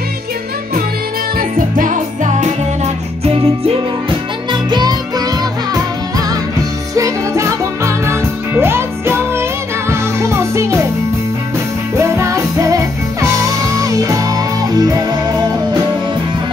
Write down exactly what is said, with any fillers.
In the morning and I stepped outside and I take it deeper and I get real high. I'm screaming on top of my lungs, what's going on? Come on, sing it. When I say, hey, yeah, yeah.